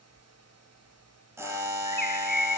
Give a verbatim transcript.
(no speech)